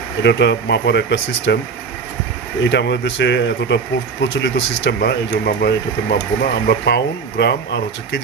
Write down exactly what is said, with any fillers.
এটা একটা মাপার একটা সিস্টেম। এটা আমাদের দেশে এতটা প্রচলিত সিস্টেম না, এই জন্য আমরা এটাতে মাপবো না। আমরা পাউন্ড, গ্রাম আর হচ্ছে কেজি